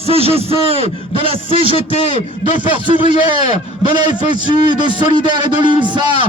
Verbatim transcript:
C G C, de la C G T, de Force Ouvrière, de la F S U, de Solidaire et de l'I N S A.